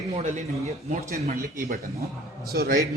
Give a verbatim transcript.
ಮೋಡಲ್ಲಿ ನಿಮಗೆ mode change ಮಾಡಲಿಕ್ಕೆ ಈ ಬಟನ್ನು. So ride